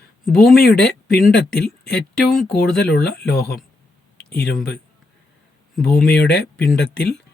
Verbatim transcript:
ഭൂമിയുടെ പിണ്ഡത്തിൽ ഏറ്റവും കൂടുതലുള്ള ലോഹം ഇരുമ്പ്. ഭൂമിയുടെ പിണ്ഡത്തിൽ